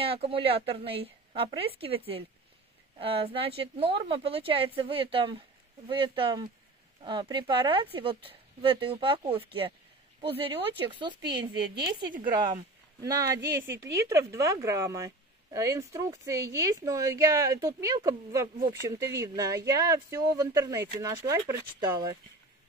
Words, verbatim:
аккумуляторный опрыскиватель. Значит, норма получается в этом, в этом препарате, вот в этой упаковке, пузыречек суспензия десять грамм, на десять литров два грамма. Инструкция есть, но я тут мелко, в общем-то, видно, я все в интернете нашла и прочитала.